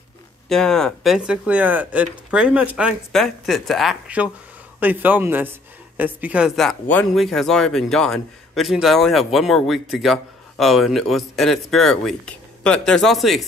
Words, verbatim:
Yeah, basically, uh, it's pretty much unexpected to actually film this. It's because that one week has already been gone, which means I only have one more week to go. Oh, and it was and it's Spirit Week. But there's also